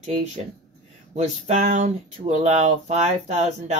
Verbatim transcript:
was found to allow five thousand